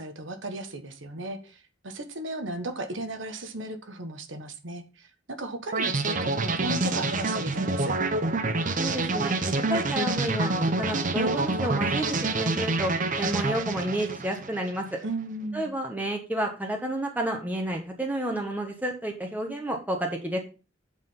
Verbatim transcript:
えると分かりやすいですよね。まあ、説明を何度か入れながら進める工夫もしてますね。なんか他にも使ってるポイントがあったら教えてください。そうですね。短い会話文や簡単な例え話を交えて説明すると、専門用語もイメージしやすくなります。うーん。例えば、免疫は体の中の見えない盾のようなものですといった表現も効果的です。